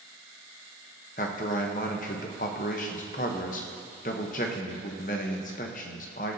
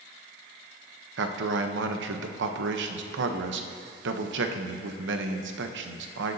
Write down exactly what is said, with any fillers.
After I monitored the operation's progress, double-checking it with many inspections, I